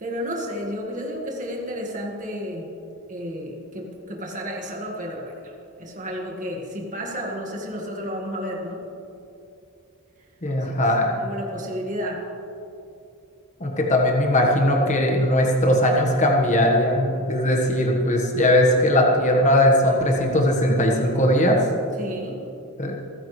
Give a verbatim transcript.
Pero no sé, yo, yo digo que sería interesante eh, que, que pasara eso, ¿no? Pero bueno, eso es algo que si pasa, no sé si nosotros lo vamos a ver, ¿no? Eh, Sí, es como Ajá. una posibilidad. Aunque también me imagino que nuestros años cambiarían. Es decir, pues ya ves que la Tierra son trescientos sesenta y cinco días. Sí. eh,